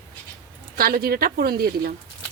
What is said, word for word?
কালো জিরাটা ফোড়ন দিয়ে দিলাম।